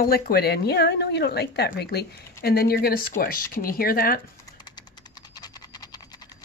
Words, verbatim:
liquid in. Yeah, I know you don't like that, Wrigley. And then you're going to squish. Can you hear that?